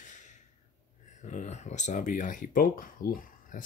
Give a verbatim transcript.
Uh, wasabi ahi poke. Ooh,